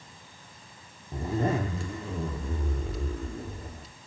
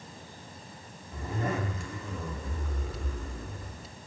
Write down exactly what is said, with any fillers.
(no speech)